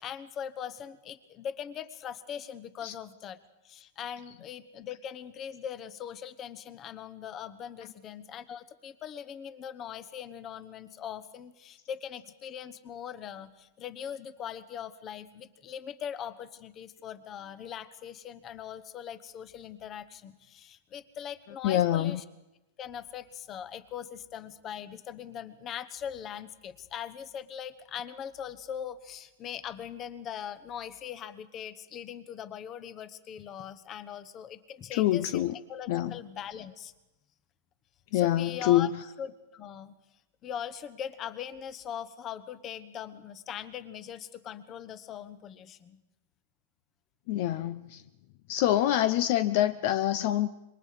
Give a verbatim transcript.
and for a person it, they can get frustration because of that, and it, they can increase their uh, social tension among the urban residents, and also people living in the noisy environments often they can experience more uh, reduced quality of life with limited opportunities for the relaxation and also like social interaction with like noise Yeah. pollution. It can affect uh, ecosystems by disturbing the natural landscapes, as you said, like animals also may abandon the noisy habitats leading to the biodiversity loss, and also it can True, changes in true. Yeah. ecological balance. So Yeah, we all true. should uh, we all should get awareness of how to take the um, standard measures to control the sound pollution. Yeah. So, as you said that uh, sound